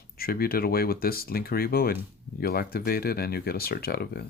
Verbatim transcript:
Tribute it away with this Linkuriboh and you'll activate it and you'll get a search out of it.